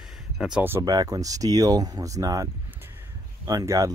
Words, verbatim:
That's also back when steel was not ungodly